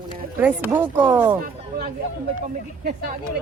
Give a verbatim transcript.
Facebook ko. Lagi ako may pamigit na sa akin.